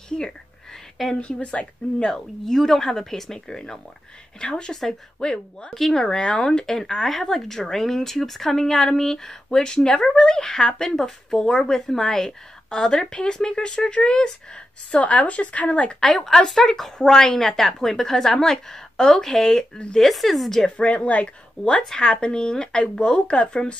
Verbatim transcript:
here. And he was like, no, you don't have a pacemaker no more. And I was just like, wait, what? Looking around, and I have like draining tubes coming out of me, which never really happened before with my other pacemaker surgeries. So I was just kind of like, I, I started crying at that point, because I'm like, okay, this is different. Like, what's happening? I woke up from